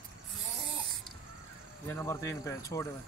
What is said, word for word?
ये नंबर तीन पे छोड़ में